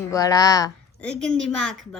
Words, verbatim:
बड़ा लेकिन दिमाग बड़ा।